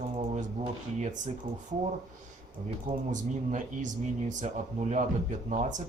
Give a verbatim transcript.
В цьому о ес блокі є цикл for, в якому змінна і змінюється від нуля до п'ятнадцяти.